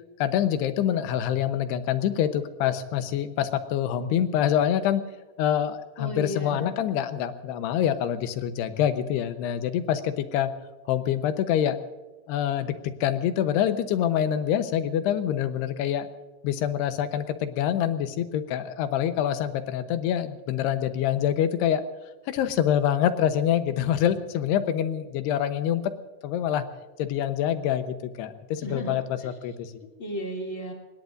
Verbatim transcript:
Kadang juga itu mene hal-hal yang menegangkan juga itu pas masih pas waktu home pimpa soalnya kan, eee, Oh hampir semua anak iya. kan nggak nggak nggak mau ya kalau disuruh jaga gitu ya. Nah jadi pas ketika home pimpa tuh kayak, eee, deg-degan gitu padahal itu cuma mainan biasa gitu tapi bener-bener kayak bisa merasakan ketegangan di situ, Kak. Apalagi kalau sampai ternyata dia beneran jadi yang jaga itu kayak, aduh sebel banget rasanya gitu padahal sebenarnya pengen jadi orang yang nyumpet tapi malah jadi yang jaga gitu, Kak. Itu sebel banget pas waktu itu sih. Iya iya.